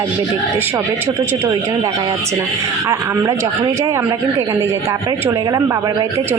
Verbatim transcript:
লাগবে দেখতে, সবে ছোট ছোট ওই জন্য দেখা যাচ্ছে না। আর আমরা যখনই যাই আমরা কিন্তু এখান দিয়ে যাই। তারপরে চলে গেলাম বাবার বাড়িতে।